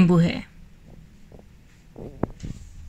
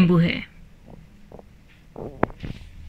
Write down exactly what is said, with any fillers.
नींबू है।